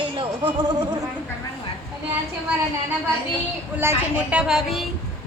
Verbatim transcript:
અને આ છે મારા નાના ભાભી, ઓલા છે મોટા ભાભી.